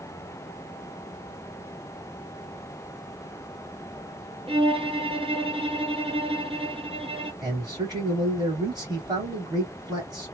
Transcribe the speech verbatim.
And searching among their roots, he found a great flat stone